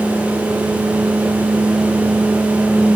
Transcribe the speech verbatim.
(no speech)